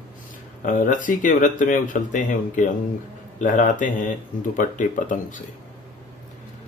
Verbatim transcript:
रस्सी के वृत्त में उछलते हैं उनके अंग, लहराते हैं दुपट्टे पतंग से।